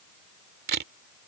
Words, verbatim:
(no speech)